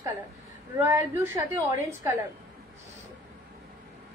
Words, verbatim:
colour, royal ব্লুর সাথে orange colour,